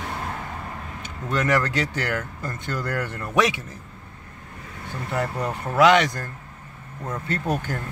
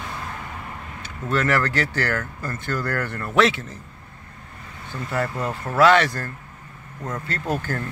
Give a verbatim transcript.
We'll never get there until there's an awakening, some type of horizon where people can